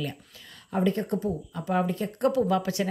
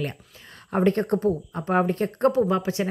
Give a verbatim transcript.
അവിടേക്കൊക്കെ പോവും. അപ്പോൾ അവിടേക്കൊക്കെ പോകുമ്പോൾ അപ്പച്ചൻ